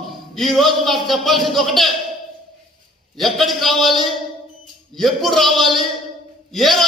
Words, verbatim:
ఈరోజు నాకు చెప్పాల్సింది ఒకటే, ఎక్కడికి రావాలి, ఎప్పుడు రావాలి, ఏ